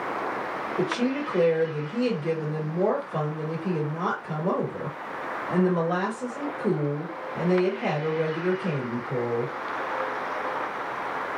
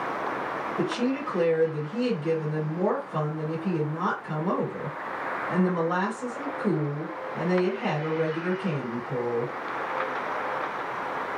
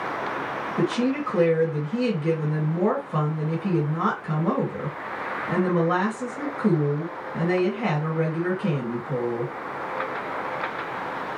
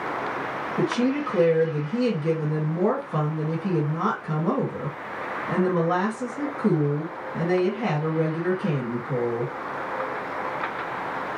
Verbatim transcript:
The Chew declared that he had given them more fun than if he had not come over, and the molasses had cooled, and they had had a regular candy pull.